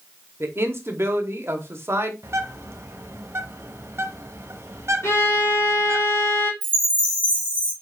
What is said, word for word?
the instability of society.